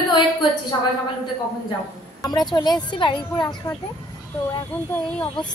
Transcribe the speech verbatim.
Wait করছি সকাল সকাল উঠে কখন যাব। আমরা চলে এসেছি বারুইপুর হাসপাতালে। তো এখন তো এই অবস্থা।